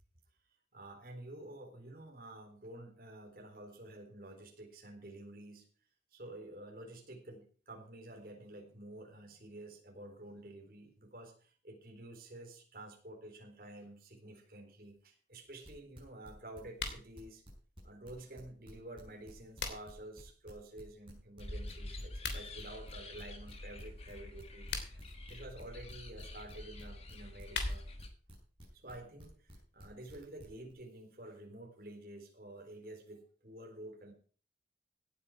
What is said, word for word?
Uh, and you uh, you know uh, don't uh, can also help in logistics and deliveries. So uh, logistic companies are getting like more uh, serious about drone delivery because it reduces transportation time significantly, especially in you know uh, crowded cities. Uh, drones can deliver medicines, parcels, groceries in emergencies, like, like without uh, relying on private heavy duty. This was already uh, started in, uh, in America. So I think uh, this will be the game changing for remote villages or areas with poor road con-